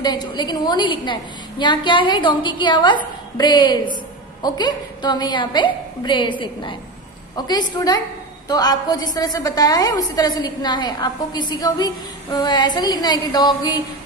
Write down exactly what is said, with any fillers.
लेकिन वो नहीं लिखना है। यहाँ क्या है, डोंकी की आवाज ब्रेज। ओके, तो हमें यहाँ पे ब्रेज लिखना है। ओके स्टूडेंट, तो आपको जिस तरह से बताया है उसी तरह से लिखना है। आपको किसी को भी ऐसा नहीं लिखना है कि डॉगी